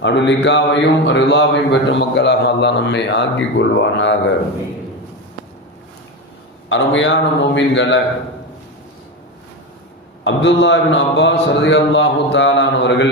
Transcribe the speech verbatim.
அருளிக்காவையும் ரிலாவையும் பெற்ற மக்களாக அல்லாஹ் நம்மை ஆக்கிக் கொள்வானாக. அருமையான மோமின்களை, அப்துல்லா இப்னு அப்பாஸ் ரலியல்லாஹு தஆலா அவர்கள்